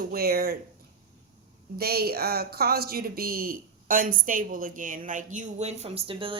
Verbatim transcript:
where they uh, caused you to be unstable again. Like you went from stability